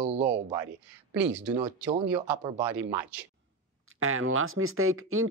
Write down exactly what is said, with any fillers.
low body. Please do not turn your upper body much. And last mistake,